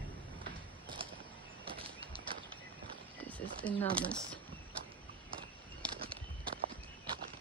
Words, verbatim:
This is enormous.